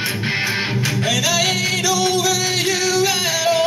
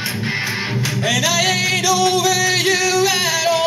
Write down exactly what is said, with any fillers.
And I ain't over you at all.